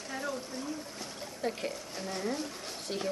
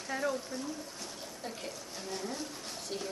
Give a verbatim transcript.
Cut open the kit, and then see here.